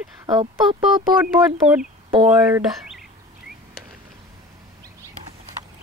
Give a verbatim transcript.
Oh, board, board, board, board, board.